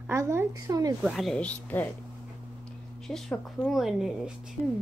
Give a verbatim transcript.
I like Sonic Riders, but just recording it is too